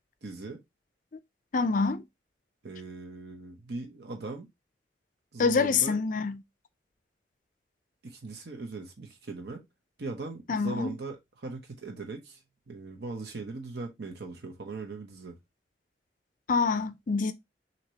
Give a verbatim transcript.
dizi. Tamam. Ee, Bir adam Özel zamanda, isim mi? ikincisi özel isim, iki kelime. Bir adam Tamam. zamanda hareket ederek e, bazı şeyleri düzeltmeye çalışıyor falan, öyle bir dizi. Aa, dizi.